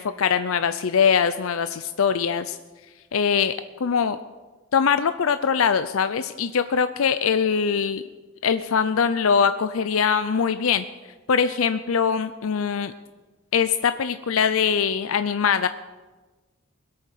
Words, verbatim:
enfocar a nuevas ideas, nuevas historias, eh, como tomarlo por otro lado, ¿sabes? Y yo creo que el, el fandom lo acogería muy bien. Por ejemplo, mmm, esta película de animada